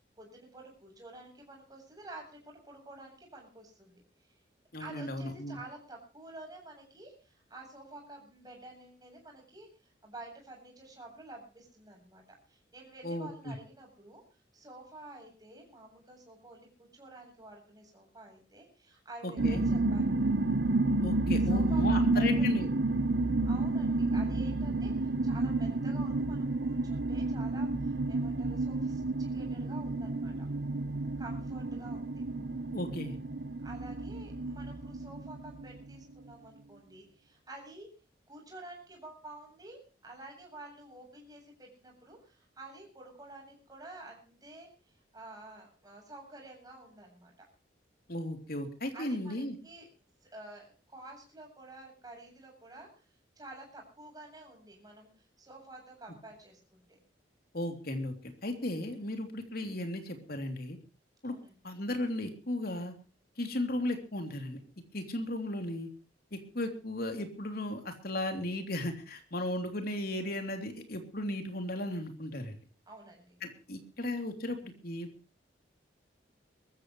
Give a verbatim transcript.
పొద్దున పూట కూర్చోవడానికి పనికొస్తది. రాత్రి పూట పడుకోవడానికి పనికొస్తుంది. అవునండి. అవును. అదొచ్చేసి హ్మ్. చాలా తక్కువలోనే మనకి ఆ సోఫా కమ్ బెడ్ అనేది మనకి బయట ఫర్నిచర్ షాప్‌లో లభిస్తుందనమాట. నేను వెళ్లి ఓకే. వాళ్ళనడిగినప్పుడు సోఫా అయితే మామూలుగా సోఫా ఓన్లీ కూర్చోవడానికి వాడుకునే సోఫా అయితే ఐదు ఓకే. వేలు చెప్పారు. ఓకే. సోఫా ఓమ్మో! కమ్ అంత బెడ్ రేటండి? అవునండి. అది ఏంటంటే చాలా మెత్తగా ఉంది. మనం కూర్చుంటే చాలా ఏమంటారు సోఫిస్టికేటెడ్‌గా ఉందనమాట. కంఫర్ట్‌గా ఉంది. ఓకే. అలాగే మనమిప్పుడు సోఫా కమ్ బెడ్ తీసుకున్నామనుకోండి, అది కూర్చోడానికి బావుంది. అలాగే వాళ్ళు ఓపెన్ చేసి పెట్టినప్పుడు అది పడుకోవడానికి కూడా అంతే ఆహ్, ఆహ్, సౌకర్యంగా ఉందనమాట. ఓకే. ఓకే. అయితే అది అండి మనకి స్ ఆహ్, కాస్ట్‌లో కూడా ఖరీదులో కూడా చాలా తక్కువగానే ఉంది. మనం సోఫాతో కంపేర్ చేసుకుంటే. ఓకే అండి. ఓకే అండి. అయితే మీరిప్పుడు ఇక్కడ ఇయన్నీ చెప్పారండి. ఇప్పుడు అవునండి. అందరూని ఎక్కువగా కిచెన్ రూమ్‌లో ఎక్కువుంటారండి. ఈ కిచెన్ రూమ్‌లోని ఎక్కువ ఎక్కువగా ఎప్పుడును అసలా నీట్‌గా మనం వండుకునే ఏరియా అన్నది ఎప్పుడు నీట్‌గా ఉండాలని అనుకుంటారండి. అవునండి. కానీ ఇక్కడ వచ్చేటప్పటికి